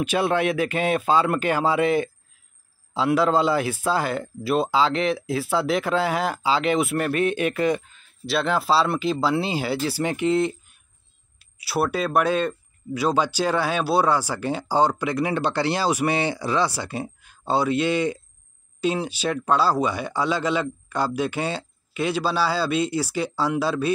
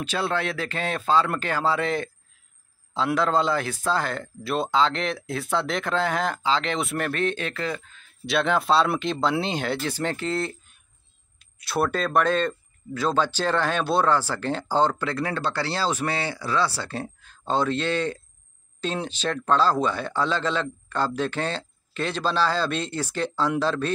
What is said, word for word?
चल रहा है। ये देखें, फार्म के हमारे अंदर वाला हिस्सा है, जो आगे हिस्सा देख रहे हैं, आगे उसमें भी एक जगह फार्म की बननी है जिसमें कि छोटे बड़े जो बच्चे रहें वो रह सकें और प्रेग्नेंट बकरियां उसमें रह सकें। और ये टिन शेड पड़ा हुआ है, अलग अलग आप देखें केज बना है। अभी इसके अंदर भी